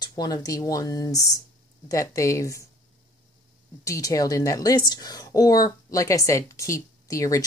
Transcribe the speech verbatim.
one of the ones that they've detailed in that list, or like I said, keep the original